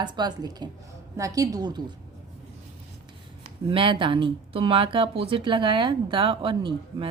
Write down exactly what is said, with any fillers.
आसपास लिखें, ना कि दूर दूर। मैदानी, तो माँ का अपोजिट लगाया दा और नी,